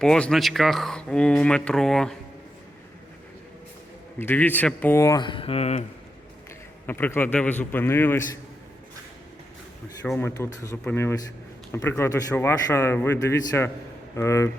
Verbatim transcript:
позначках у метро. Дивіться по, наприклад, де ви зупинились. Ось ми тут зупинились. Наприклад, ось ваша, ви дивіться